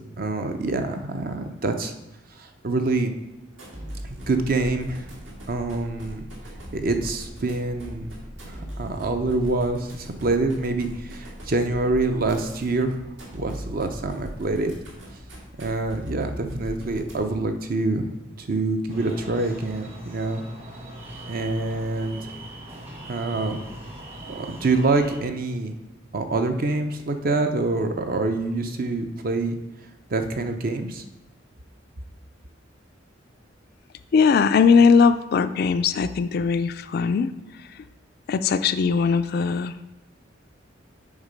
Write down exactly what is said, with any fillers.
Uh, yeah, uh, that's a really good game. Um, it's been uh, a little while since I played it. Maybe January last year was the last time I played it. Uh, yeah, definitely. I would like to to give it a try again. You know, and um, do you like any uh, other games like that, or are you used to play that kind of games? Yeah, I mean, I love board games. I think they're really fun. It's actually one of the